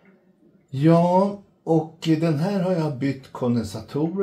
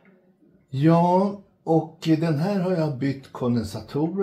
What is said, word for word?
Ja, och den här har jag bytt kondensatorer